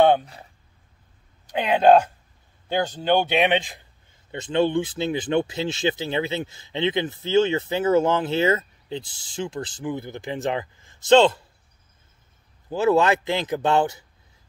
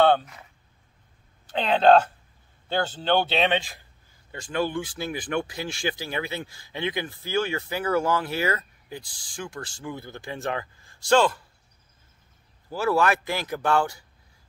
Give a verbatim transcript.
Um, and uh, there's no damage. There's no loosening. There's no pin shifting, everything. And you can feel your finger along here. It's super smooth where the pins are. So, what do I think about